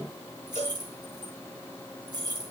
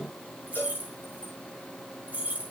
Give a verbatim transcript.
(no speech)